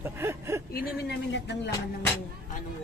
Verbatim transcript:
Inumin namin lahat ng laman ng anong